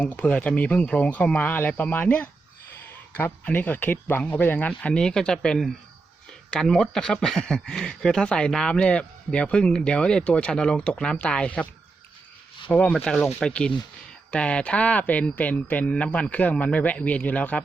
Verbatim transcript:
เผื่อจะมีพึ่งโพรงเข้ามาอะไรประมาณเนี้ยครับอันนี้ก็คิดหวังเอาไปอย่างนั้นอันนี้ก็จะเป็นกันมดนะครับ คือถ้าใส่น้ำเนี่ยเดี๋ยวพึ่งเดี๋ยวไอตัวชันนรงค์ตกน้ำตายครับเพราะว่ามันจะลงไปกินแต่ถ้าเป็นเป็นเป็นน้ำมันเครื่องมันไม่แวะเวียนอยู่แล้วครับ